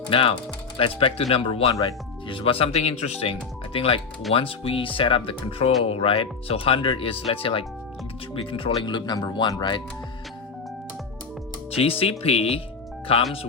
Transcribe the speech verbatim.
Now, let's back to number one, right? Here's what's something interesting. I think like once we set up the control, right? So one hundred is, let's say like we're controlling loop number one, right? G C P comes